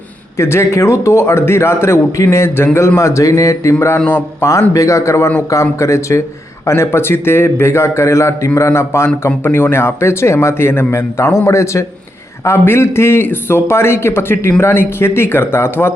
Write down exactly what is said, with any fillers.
કે જે ખેડૂતો અડધી રાત્રે ઉઠીને જંગલમાં જઈને ટીમરાનો પાન ભેગા કરવાનું કામ કરે છે અને પછી તે ભેગા કરેલા ટીમરાના પાન કંપનીઓને આપે છે, એમાંથી એને મહેનતાણું મળે છે। આ બિલથી સોપારી કે પછી ટીમરાની ખેતી કરતા અથવા